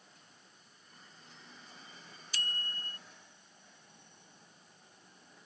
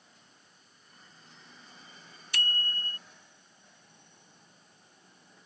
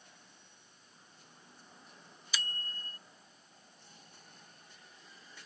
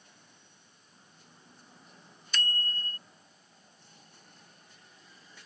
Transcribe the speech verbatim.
(no speech)